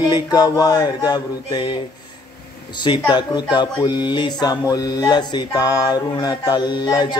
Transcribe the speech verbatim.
पुल्लिका वर्गवृते शीतकृत पुल्लिसमुल्लसितारुण तल्लज